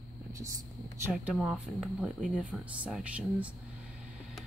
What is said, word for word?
I just checked them off in completely different sections.